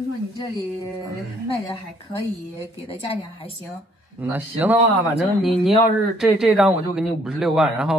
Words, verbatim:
就说你这里卖的还可以，给的价钱还行。那行的话，反正你你要是这这张我就给你五十六万，然后。